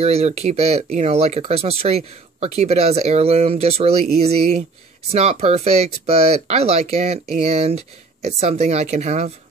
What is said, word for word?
either keep it, you know, like a Christmas tree or keep it as an heirloom. Just really easy. It's not perfect, but I like it, and it's something I can have.